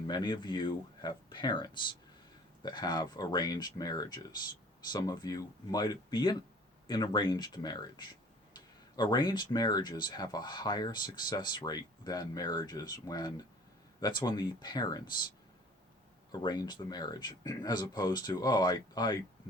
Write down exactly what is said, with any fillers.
Many of you have parents that have arranged marriages. Some of you might be in an arranged marriage. Arranged marriages have a higher success rate than marriages when that's when the parents arrange the marriage, as opposed to, oh, I, I